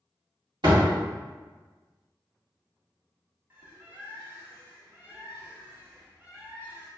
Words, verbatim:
(no speech)